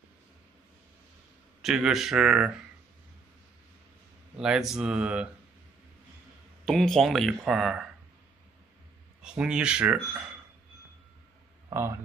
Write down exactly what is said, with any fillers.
这个是来自东荒的一块红泥石啊。